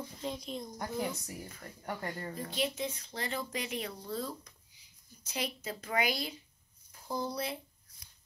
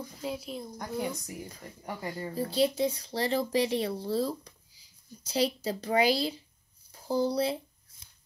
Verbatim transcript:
bitty loop. I can't see it. But okay, there we go. You get this little bitty loop. You take the braid, pull it